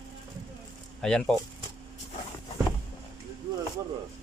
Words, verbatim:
Ayan po.